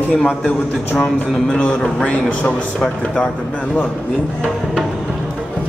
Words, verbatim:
Came out there with the drums in the middle of the rain to show respect to Doctor Ben. Look, man.